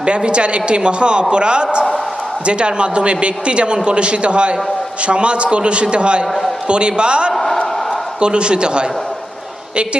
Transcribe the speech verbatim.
ব্যভিচার একটি মহা অপরাধ, যেটার মাধ্যমে ব্যক্তি যেমন কলুষিত হয়, সমাজ কলুষিত হয়, পরিবার কলুষিত হয়। একটি